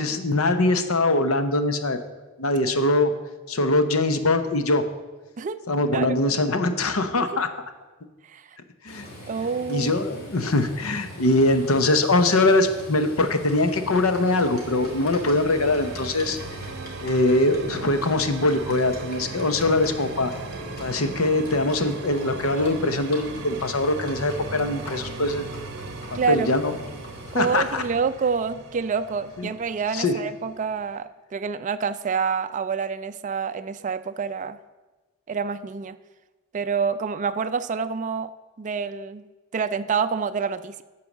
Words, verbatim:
Nadie estaba volando en esa época, nadie, solo, solo James Bond y yo estábamos Claro. volando en ese momento. Y yo, Oh. y entonces once dólares, me- porque tenían que cobrarme algo, pero no me lo podían regalar, entonces eh, fue como simbólico, ya tenías que once dólares como para, para decir que te damos el- el- lo que vale la impresión del, del pasador, que en esa época eran impresos pues en papel, ya Claro. no. Oh, qué loco, qué loco. Yo en realidad en esa Sí, época, creo que no, no alcancé a, a volar en esa, en esa época, era, era más niña. Pero como me acuerdo solo como del, del atentado, como de la noticia.